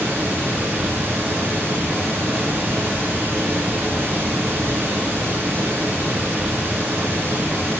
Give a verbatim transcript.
(no speech)